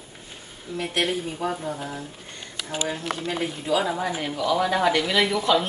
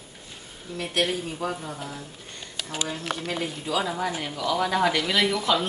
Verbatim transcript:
มีเตลิมีว่าก่อนเอาเองคงจะไม่เลยอยู่ด้วยนะบ้านเนี่ยก็เอาว่าหน้าเดี๋ยวไม่เลยยุคของ